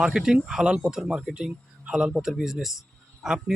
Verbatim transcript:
Marketing হালাল পথের marketing, হালাল পথের বিজনেস। আপনি